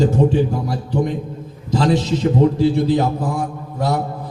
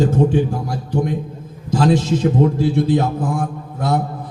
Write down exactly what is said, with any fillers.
ভোটের মাধ্যমে ধানের শীষে ভোট দিয়ে যদি আপনারা